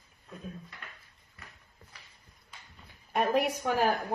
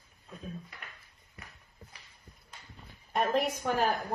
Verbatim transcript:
At least when a